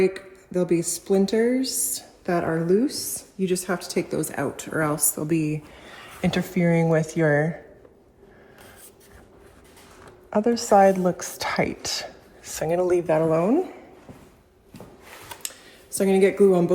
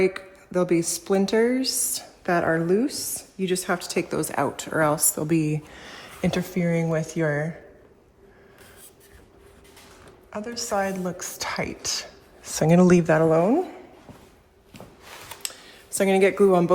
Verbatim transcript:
Like there'll be splinters that are loose. You just have to take those out or else they'll be interfering with your other side. Looks tight. So I'm gonna leave that alone. So I'm gonna get glue on both